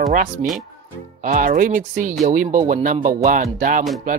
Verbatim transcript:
rasmi uh, remix ya wimbo wa number one Diamond